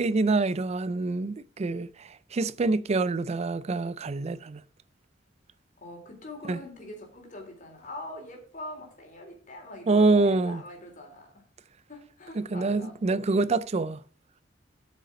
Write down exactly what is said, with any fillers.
스페인이나 이러한 그 히스패닉 계열로다가 갈래 나는. 어, 네. 그쪽은 되게 적극적이잖아. 아우, 예뻐. 막 세뇨리따. 막 이러고 어, 엘라 막 이러잖아. 그러니까 나, 맞아. 나 그거 딱 좋아.